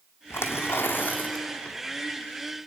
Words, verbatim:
(no speech)